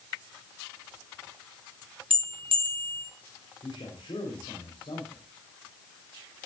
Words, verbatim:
He shall surely find something.